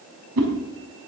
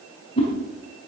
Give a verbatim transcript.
(no speech)